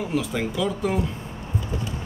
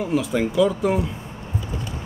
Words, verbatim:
No está en corto.